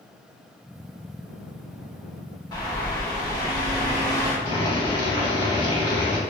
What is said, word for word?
(no speech)